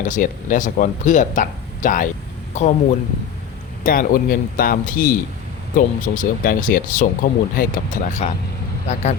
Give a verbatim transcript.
เกษตรและสหกรณ์เพื่อตัดจ่ายข้อมูลการโอนเงินตามที่กรมส่งเสริมการเกษตรส่งข้อมูลให้กับธนาคารจากการ